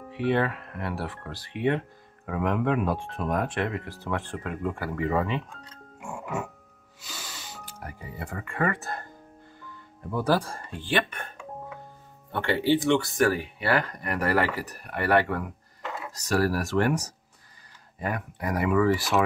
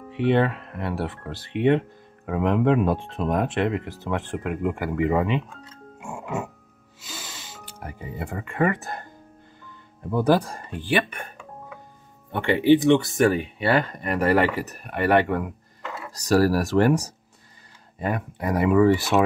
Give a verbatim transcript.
here and of course here. Remember, not too much, eh, because too much super glue can be runny, like I ever heard about that. Yep. Okay, it looks silly, yeah, and I like it. I like when silliness wins, yeah, and I'm really sorry